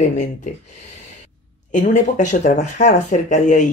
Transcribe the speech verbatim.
En una época yo trabajaba cerca de ahí